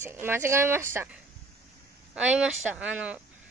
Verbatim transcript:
間違えました。会いました。あの、